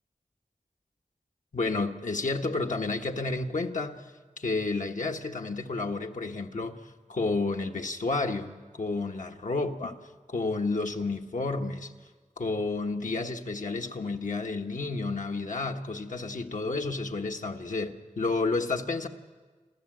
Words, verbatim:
Bueno, es cierto, pero también hay que tener en cuenta que la idea es que también te colabore, por ejemplo, con el vestuario, con la ropa, con los uniformes, con días especiales como el Día del Niño, Navidad, cositas así. Todo eso se suele establecer. ¿Lo, lo estás pensando?